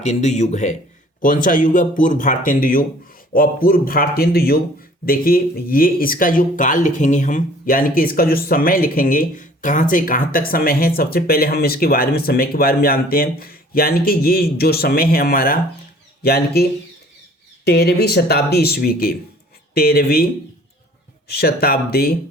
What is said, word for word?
भारतेंदु युग है। कौन सा युग है? पूर्व भारतेंदु युग। और पूर्व भारतेंदु युग देखिए, ये इसका जो काल लिखेंगे हम, यानी कि इसका जो समय लिखेंगे, कहाँ से कहाँ तक समय है। सबसे पहले हम इसके बारे में, समय के बारे में जानते हैं। यानी कि ये जो समय है हमारा, यानी कि तेरहवीं शताब्दी ईस्वी के, तेरहवीं शताब्दी